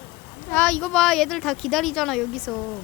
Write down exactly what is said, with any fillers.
아 이거 봐, 얘들 다 기다리잖아 여기서.